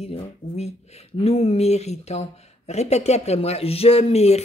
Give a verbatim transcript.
Oui, nous méritons. Répétez après moi, je mérite.